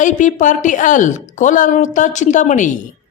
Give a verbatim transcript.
IP party hall, Kolar ವೃತ್ತ, ಚಿಂತಾಮಣಿ.